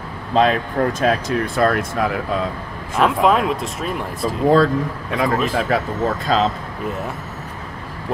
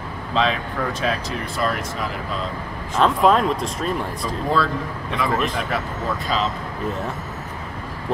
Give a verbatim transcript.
My ProTac two. Sorry, it's not a. Um, I'm fine with the Streamlights. The dude. Warden, and of underneath course. I've got the War Comp. Yeah.